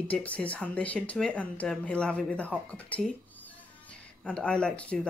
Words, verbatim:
He dips his hand dish into it and um, he'll have it with a hot cup of tea. And I like to do that